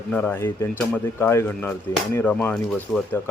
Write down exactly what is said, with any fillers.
घडणार आहे, त्यांच्यामध्ये काय घडणार ते, आणि रमा आणि वसू हत्या